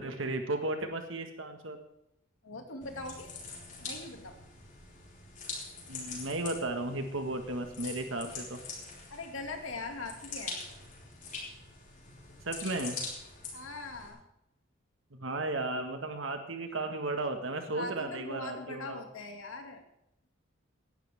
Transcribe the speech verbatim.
तो फिर हिप्पोपोटेमस ही है इसका आंसर। वो तुम बताओगे, मैं नहीं बताऊँ। मैं ही बता रहा हूँ हिप्पोपोटेमस मेरे हिसाब से तो। अरे गलत है यार, हाथी है। सच में? हाँ हाँ यार, मतलब हाथी भी काफी बड़ा होता है। मैं सोच रहा था एक बार हाथी बड़ा होता है यार।